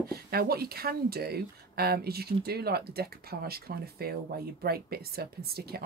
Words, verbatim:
Now what you can do um, is you can do like the decoupage kind of feel, where you break bits up and stick it